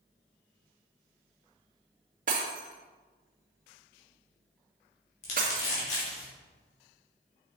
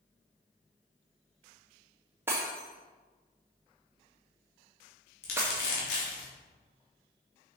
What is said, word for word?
(no speech)